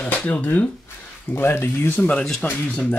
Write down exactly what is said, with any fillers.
I still do. I'm glad to use them, but I just don't use them that